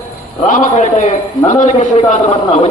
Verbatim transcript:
ರಾಮಕೇಟೆ ನಂದಲಿಕೆ ಶ್ರೀಕಾಂತ ಪಟ್ಟಣ